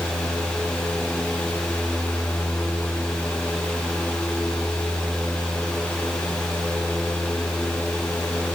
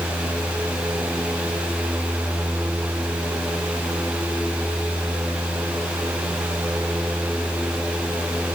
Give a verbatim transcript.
(no speech)